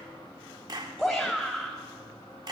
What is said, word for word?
(no speech)